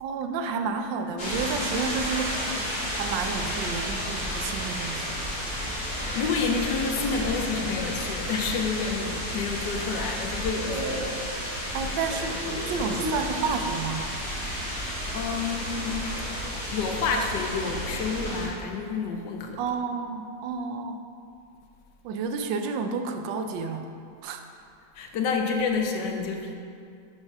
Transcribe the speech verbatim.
哦，那还蛮好的，我觉得在实验室是还蛮有趣的，就是这个新的东西。如果研究出一个新的东西是没有戏，但是如果你没有做出来，就会有。哦，但是这种算是化学吗？嗯，有化学，有生物啊，反正就是那种混合的。哦哦，我觉得学这种都可高级了。等到你真正的学了，你就